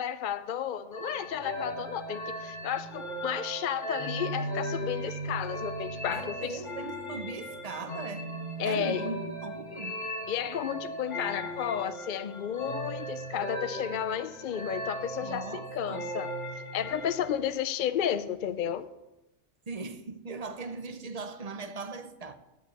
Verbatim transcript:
Elevador, não é de elevador, não. Tem que... Eu acho que o mais chato ali é ficar subindo escadas no vinte e quatro. Eu fiz... Tem que subir escada, é? É. E é como, tipo, em Caracol, assim, é muita escada até chegar lá em cima. Então a pessoa já se cansa. É pra pessoa não desistir mesmo, entendeu? Sim, eu já tinha desistido, acho que na metade da escada.